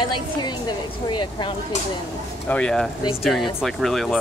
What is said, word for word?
I liked hearing the Victoria Crown Pigeon. Oh yeah, it's doing it's like really low.